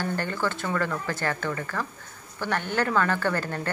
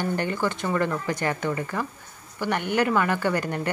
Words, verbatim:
ഉണ്ടെങ്കിൽ കുറച്ചും കൂടെ ഒന്ന് ഉപ്പ് ചേർത്ത് കൊടുക്കാം. അപ്പോൾ നല്ലൊരു മണമൊക്കെ വരുന്നുണ്ട്.